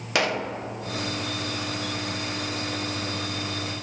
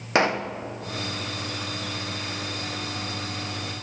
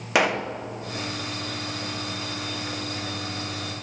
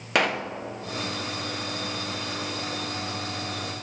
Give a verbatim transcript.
(no speech)